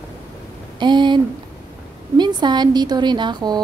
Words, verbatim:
And minsan dito rin ako